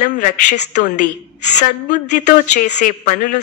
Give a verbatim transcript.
రక్షిస్తుంది. సద్బుద్ధితో చేసే పనులు